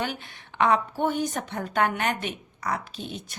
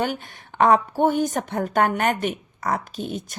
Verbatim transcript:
आपको ही सफलता न दे, आपकी इच्छा